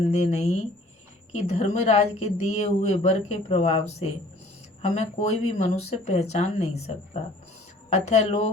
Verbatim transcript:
नहीं कि धर्मराज के दिए हुए वर के प्रभाव से हमें कोई भी मनुष्य पहचान नहीं सकता। अतः लोग